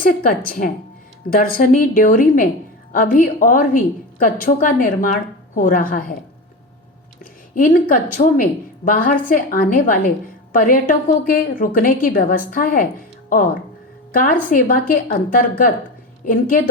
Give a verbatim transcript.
से कच्छ हैं। दर्शनी ड्योरी में अभी और भी कच्छों का निर्माण हो रहा है। इन कच्छों में बाहर से आने वाले पर्यटकों के रुकने की व्यवस्था है और कार सेवा के अंतर्गत इनके